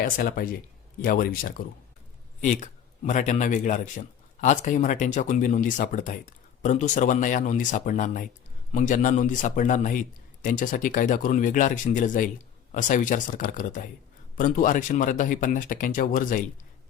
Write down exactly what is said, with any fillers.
काय असायला पाहिजे यावर विचार करू. एक. मराठ्यांना वेगळं आरक्षण. आज काही मराठ्यांच्या कुणबी नोंदी सापडत आहेत, परंतु सर्वांना या नोंदी सापडणार नाहीत. मग ज्यांना नोंदी सापडणार नाहीत त्यांच्यासाठी कायदा करून वेगळं आरक्षण दिलं जाईल असा विचार सरकार करत आहे. परंतु आरक्षण मर्यादा ही पन्नास टक्क्यांच्या वर जाईल